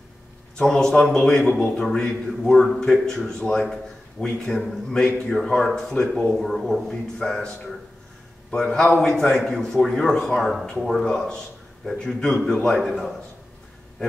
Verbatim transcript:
It's almost unbelievable to read word pictures like we can make your heart flip over or beat faster. But how we thank you for your heart toward us, that you do delight in us.